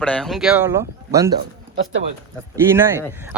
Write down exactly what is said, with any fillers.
આપણે શું કહેવાય ઓલો બંધ અસ્તબલ ઈ નહીં